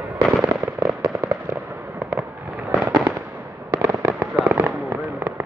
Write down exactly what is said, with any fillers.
Traffic moving.